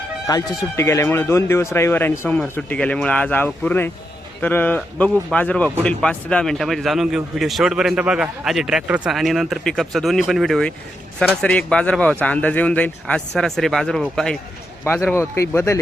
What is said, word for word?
कालची सुट्टी गेल्यामुळे दोन दिवस रविवार आणि सोमवार सुट्टी गेल्यामुळे आज आवक पूर्ण आहे. तर बघू बाजारभाव पुढील पाच ते दहा मिनिटांमध्ये जाणून घेऊ. व्हिडिओ शेवटपर्यंत बघा. आधी ट्रॅक्टरचा आणि नंतर पिकअपचा दोन्ही पण व्हिडिओ आहे. सरासरी एक बाजारभावाचा अंदाज येऊन जाईल. आज सरासरी बाजारभाव काय बाजारभावात काही बदल